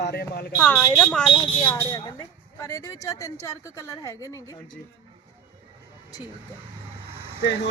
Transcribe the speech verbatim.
ਆ ਰਹੇ ਮਾਲ ਕਰ ਹਾਂ ਇਹਦਾ ਮਾਲ ਹਜੇ ਆ ਰਿਹਾ ਕਹਿੰਦੇ ਪਰ ਇਹਦੇ ਵਿੱਚ ਆ ਤਿੰਨ ਚਾਰ ਕ ਕਲਰ ਹੈਗੇ ਨੇਗੇ ਹਾਂਜੀ ਠੀਕ ਹੈ ਤੇ